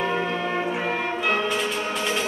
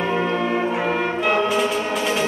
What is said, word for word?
(no speech)